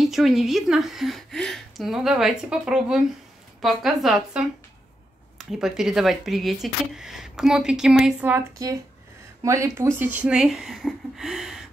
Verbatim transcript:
Ничего не видно. Ну, давайте попробуем показаться и попередавать приветики. Кнопики мои сладкие, малипусечные.